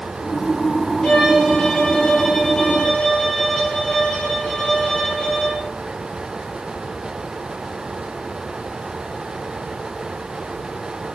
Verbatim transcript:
(no speech)